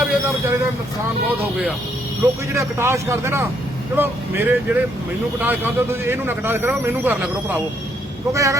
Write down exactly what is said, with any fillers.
ਇਹਨਾਂ ਵਿਚਾਰੇ ਦਾ ਨੁਕਸਾਨ ਬਹੁਤ ਹੋ ਗਿਆ। ਲੋਕੀ ਜਿਹੜੇ ਕਟਾਸ਼ ਕਰਦੇ ਨਾ, ਚਲੋ ਮੇਰੇ ਜਿਹੜੇ ਮੈਨੂੰ ਕਟਾਸ਼ ਕਰਦੇ ਤੁਸੀਂ ਇਹਨੂੰ ਨਾ ਕਟਾਸ਼ ਕਰੋ, ਮੈਨੂੰ ਕਰ ਲਿਆ ਕਰੋ ਭਰਾਵੋ, ਕਿਉਂਕਿ